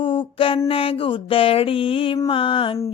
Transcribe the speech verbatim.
कने गुदड़ी मांगी।